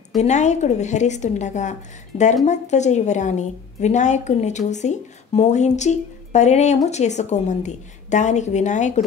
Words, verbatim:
వినాయకుడు విహరిస్తుండగా ధర్మధ్వజ యువరాణి వినాయకుడిని చూసి మోహించి పరిణయము చేసుకోమంది. దానికి వినాయకుడు